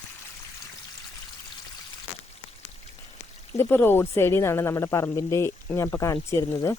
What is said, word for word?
ഇതിപ്പോൾ റോഡ് സൈഡിൽ നിന്നാണ് നമ്മുടെ പറമ്പിൻ്റെ ഞാൻ ഇപ്പോൾ കാണിച്ചു തരുന്നത്.